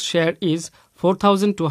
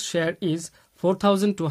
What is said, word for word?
share is four thousand two